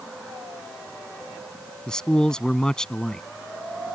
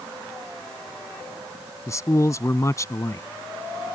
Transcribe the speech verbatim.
The schools were much alike.